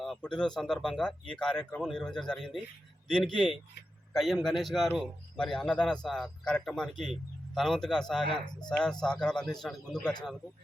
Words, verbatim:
పుట్టినరోజు సందర్భంగా ఈ కార్యక్రమం నిర్వహించడం జరిగింది. దీనికి కయ్యం గణేష్ గారు మరి అన్నదాన కార్యక్రమానికి తనవంతుగా సహాయ సహాయ సహకారాలు అందించడానికి ముందుకు వచ్చినందుకు